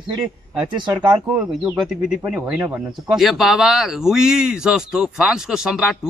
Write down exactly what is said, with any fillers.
फेरि चाहिँ सरकारको यो गतिविधि पनि होइन भन्नुहुन्छ। ए बाबा रुई जस्तो फ्रान्सको सम्राट